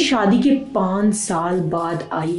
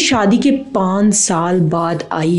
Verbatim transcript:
शादी के पाँच साल बाद आई